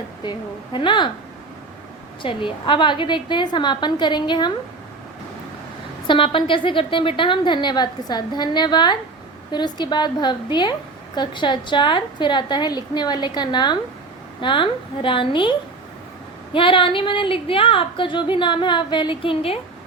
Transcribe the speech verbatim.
सकते हो, है ना। चलिए अब आगे देखते हैं, समापन करेंगे हम। समापन कैसे करते हैं बेटा हम? धन्यवाद के साथ। धन्यवाद, फिर उसके बाद भव्य, कक्षा चार, फिर आता है लिखने वाले का नाम, नाम रानी। यहाँ रानी मैंने लिख दिया, आपका जो भी नाम है आप वह लिखेंगे।